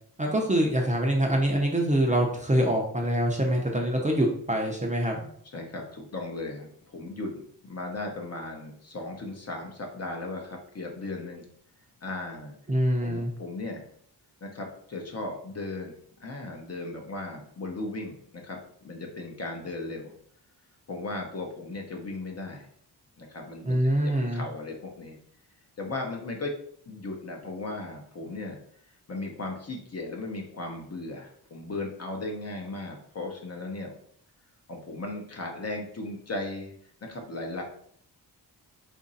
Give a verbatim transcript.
อา ก็คืออยากถามนิดหนึ่งครับ อันนี้ อันนี้ก็คือเราเคยออกมาแล้วใช่ไหม? แต่ตอนนี้เราก็หยุดไปใช่ไหมครับ? ใช่ครับ ถูกต้องเลย ผมหยุดมาได้ประมาณ สองถึงสาม สัปดาห์แล้วอะครับ เกือบเดือนหนึ่ง อ่า อืผม ผมม เนี่ยนะครับจะชอบเดิน อา เดินแบบว่าบนลู่วิ่งนะครับ มันจะเป็นการเดินเร็ว เพราะว่าตัวผมเนี่ยจะวิ่งไม่ได้นะครับ มัน อืมันจะเจ็บเข่าม อะไรพวกนี้ แต่ว่ามัน มันก็หยุดน่ะ เพราะว่าผมเนี่ยมันมีความขี้เกียจ และมันมีความเบื่อ ผม เบิร์นเอาต์ ได้ง่ายมาก เพราะฉะนั้นแล้วเนี่ย ของผมมันขาดแรงจูงใจนะครับหลาย ๆ